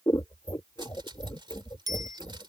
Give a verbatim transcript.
(no speech)